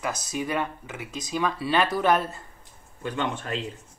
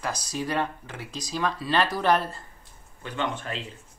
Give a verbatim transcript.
esta sidra riquísima, natural. Pues vamos a ir